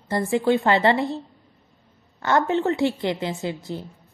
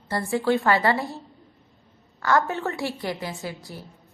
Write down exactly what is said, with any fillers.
धन से कोई फायदा नहीं। आप बिल्कुल ठीक कहते हैं सेठ जी।